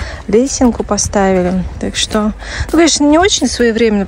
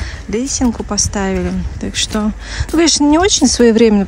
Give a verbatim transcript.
лесенку поставили. Так что, ну, конечно, не очень своевременно,